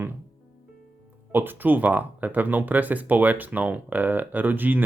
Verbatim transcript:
odczuwa pewną presję społeczną, rodziny,